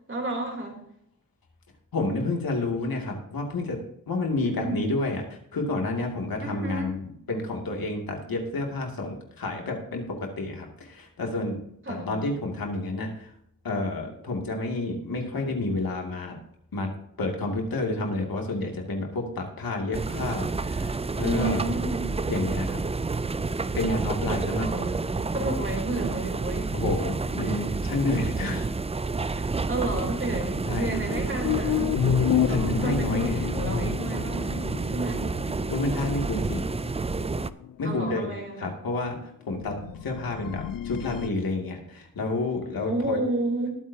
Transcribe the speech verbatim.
แล้วน้องอะค่ะผมเนี่ยเพิ่งจะรู้เนี่ยครับว่าเพิ่งจะว่ามันมีแบบนี้ด้วยอ่ะคือก่อนหน้าเนี้ยผมก็อือฮึทำงานเป็นของตัวเองตัดเย็บเสื้อผ้าส่งขายแบบเป็นปกติครับแต่ส่วนแต่ตอนค่ะที่ผมทำอย่างนั้นนะเอ่อผมจะไม่ไม่ค่อยได้มีเวลามามาเปิดคอมพิวเตอร์หรือทำอะไรเพราะว่าส่วนใหญ่จะเป็นแบบพวกตัดผ้าเย็บผ้าอืแล้วก็มอย่างเงี้ยครับเป็นงานออฟไลน์ซะมากกว่าสนุกไหมเหนื่อยไหมโอ้ยโอ้โหมันช่างเหนื่อยเหลือเกินเอาเหรอเหนื่อยเหนื่อยในใช่ การแบบเงินมันได้น้อยไง ทำในธุรกิจของเราเองด้วยป่ะใช่ไหมก็มันได้ไม่คุ้มไม่เอาเหรคุ้มเลยอทำไมอะครับเพราะว่าผมตัดเสื้อผ้าเป็นแบบชุดราตรีอะไรอย่างเงี้ยแล้วแล้วโอ้โหพอ